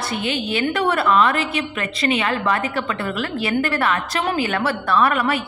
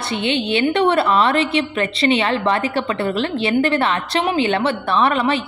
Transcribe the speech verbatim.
எந்த ஒரு ஆரோக்கிய பிரச்சனையால் பாதிக்கப்பட்டவர்களும் எந்தவித அச்சமும் இல்லாமல் தாராளமாக